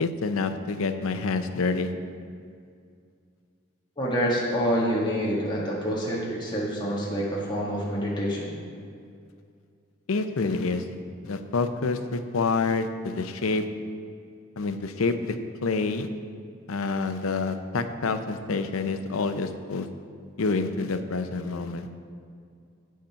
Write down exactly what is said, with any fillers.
It's enough to get my hands dirty. Oh, that's all you need. Uh, the process itself sounds like a form of meditation. It really is. The focus required to the shape, I mean, to shape the clay, uh, the tactile sensation is all just pulls you into the present moment.